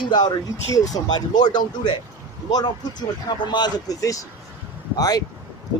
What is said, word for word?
shootout or you kill somebody. The Lord don't do that. The Lord don't put you in compromising positions. All right? The